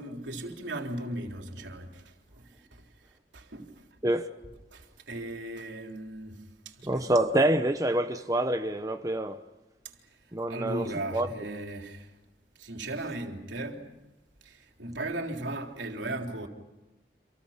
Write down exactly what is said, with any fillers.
In questi ultimi anni un po' meno, sinceramente. Sì. Ehm... Non so, te invece hai qualche squadra che proprio non, allora, non supporti? Eh, sinceramente, un paio d'anni fa, e lo è ancora,